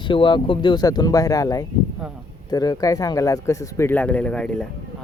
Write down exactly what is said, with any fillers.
शिवा खूप दिवसातून बाहेर आलाय. तर काय सांगाल आज कसं स्पीड लागलेलं गाडीला?